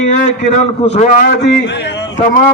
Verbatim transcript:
किरण कुशवाहा जी, तमाम